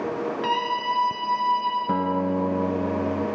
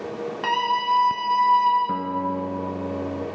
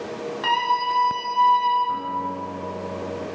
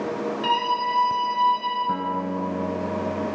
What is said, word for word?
(no speech)